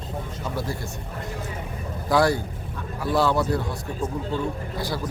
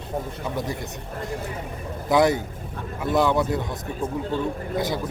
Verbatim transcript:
আমরা দেখেছি। তাই আল্লাহ আমাদের হজকে কবুল করুক। আশা করি